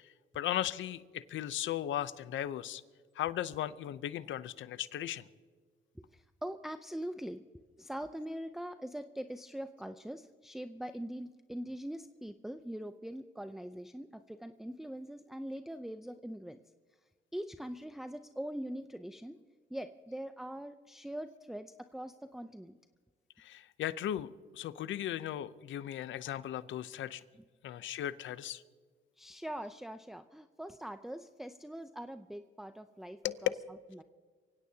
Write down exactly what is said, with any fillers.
But honestly, it feels so vast and diverse. How does one even begin to understand its tradition? Oh, absolutely. South America is a tapestry of cultures shaped by indi- indigenous people, European colonization, African influences, and later waves of immigrants. Each country has its own unique tradition, yet there are shared threads across the continent. Yeah, true. So could you, you know, give me an example of those threads, uh, shared threads? Sure, sure, sure. For starters, festivals are a big part of life across South America.